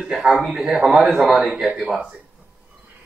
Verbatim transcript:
के हामिल है हमारे जमाने के एतबार से।